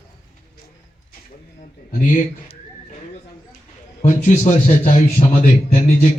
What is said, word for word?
आणि एक पंचवीस वर्षाच्या आयुष्यामध्ये त्यांनी जे